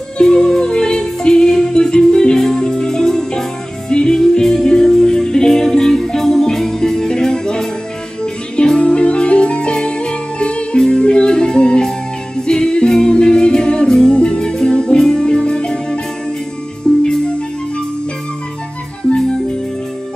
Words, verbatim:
Летит по земле сиренеет древних холмов трава. Меняют деньги на любовь зеленые рукава.